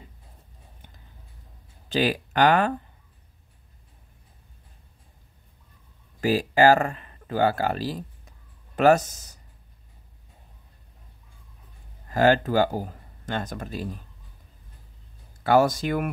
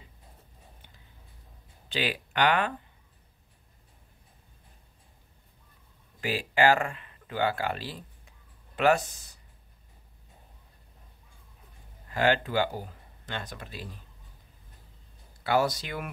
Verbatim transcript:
C A B R dua kali plus H dua O. Nah, seperti ini. Kalsium